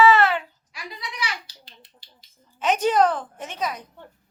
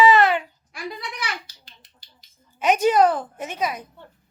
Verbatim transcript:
এই জিও এদিকে আয়।